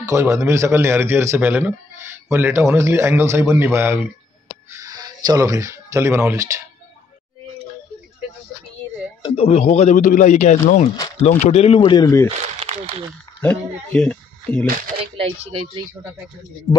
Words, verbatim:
कोई बात नहीं, मेरी शक्ल नहीं आ रही थी इससे पहले ना, मैं लेटा होने इसलिए एंगल सही बन नहीं पाया अभी। चलो फिर जल्दी बनाओ लिस्ट। तो होगा जब तो पिला। ये क्या है? लौंग लौंग छोटी ले लूँ बड़ी ले लूँ? ये है ये ये ले। एक इलायची का इतना ही छोटा पैकेट।